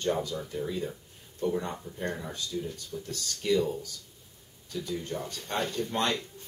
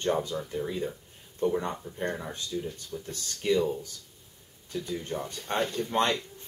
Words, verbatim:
jobs aren't there either. But we're not preparing our students with the skills to do jobs. I, if my